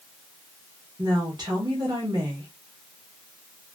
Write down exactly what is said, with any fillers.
Now tell me that I may.